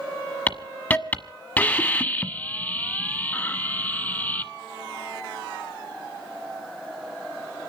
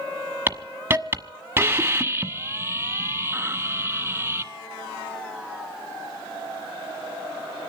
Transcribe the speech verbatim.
(no speech)